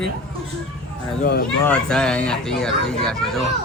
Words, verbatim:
જો બધા અહીંયા તૈયાર થઈ ગયા છે જો